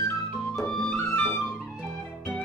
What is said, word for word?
(no speech)